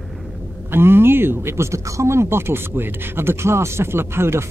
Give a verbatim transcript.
and knew it was the common bottle squid of the class Cephalopoda